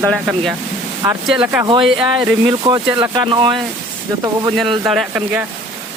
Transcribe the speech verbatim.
दाड़े कन गया और चेक लका होय रिमिल को चेक लका नय जतो को बन नेल दाड़े कन गया